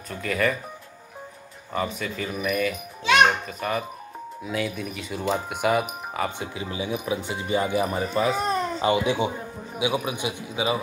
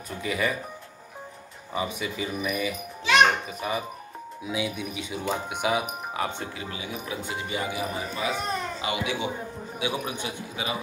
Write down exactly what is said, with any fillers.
चुके हैं आपसे फिर नए वीडियो के साथ, नए दिन की शुरुआत के साथ आपसे फिर मिलेंगे। प्रिंसेस भी आ गया हमारे पास। आओ देखो देखो प्रिंसेस, इधर आओ।